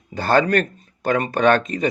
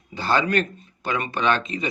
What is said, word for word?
धार्मिक परंपरा की